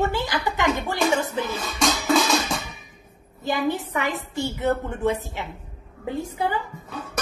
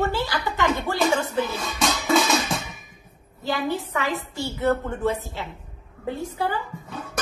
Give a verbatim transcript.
Kuning atau kayu boleh terus beli. Yang ni saiz tiga puluh dua sentimeter. Beli sekarang.